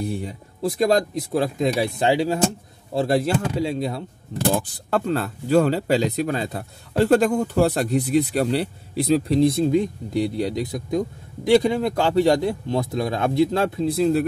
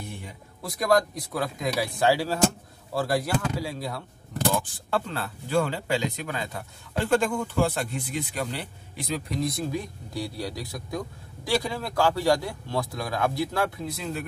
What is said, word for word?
यही है। उसके बाद इसको रखते हैं गाइस साइड में हम, और गाइस यहाँ पे लेंगे हम बॉक्स अपना जो हमने पहले से बनाया था, और इसको देखो थोड़ा सा घिस घिस के हमने इसमें फिनिशिंग भी दे दिया है। देख सकते हो देखने में काफ़ी ज़्यादा मस्त लग रहा है। आप जितना फिनिशिंग देंगे